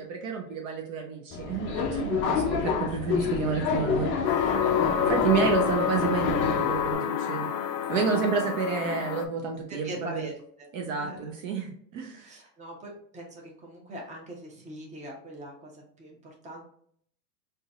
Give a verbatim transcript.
Perché rompi le balle ai tuoi amici? Io non so perché preferisco chiamare fuori. Infatti i miei non sanno quasi mai di me. Vengono sempre a sapere dopo tanto Perché tempo. è vero. Esatto, sì. No, poi penso che comunque anche se si litiga, poi la cosa più importan